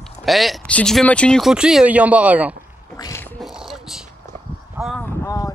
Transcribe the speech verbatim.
Eh, si tu fais match nul contre lui, il y a un barrage. Hein.